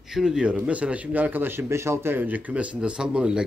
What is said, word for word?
Şunu diyorum. Mesela şimdi arkadaşım beş altı ay önce kümesinde salmonella